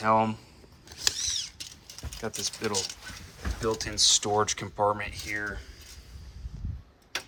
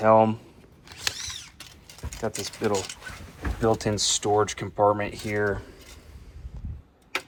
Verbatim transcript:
helm. Got this little built-in storage compartment here.